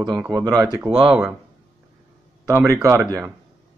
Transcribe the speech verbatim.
Вот он, квадратик лавы. Там Рикардия.